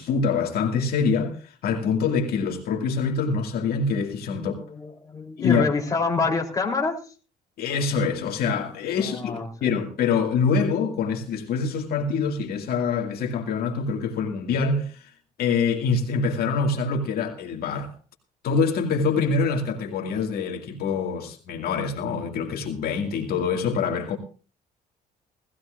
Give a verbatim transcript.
disputa bastante seria al punto de que los propios árbitros no sabían qué decisión tomar. ¿Y, ¿Y revisaban varias cámaras? Eso es, o sea, eso es lo que hicieron. Pero luego, con ese, después de esos partidos y de, esa, de ese campeonato, creo que fue el Mundial, eh, empezaron a usar lo que era el V A R. Todo esto empezó primero en las categorías de equipos menores, ¿no? Creo que sub veinte y todo eso, para ver cómo